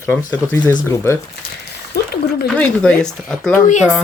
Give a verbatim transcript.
Front, z tego co widzę jest gruby. No, to gruby, no i tutaj jest Atlanta. Tu jest